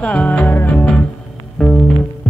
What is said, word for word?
Tar